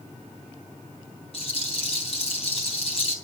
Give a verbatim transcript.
(no speech)